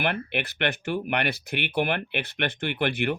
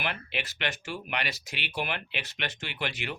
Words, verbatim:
Common, x plus two minus three common, x plus two equal zero.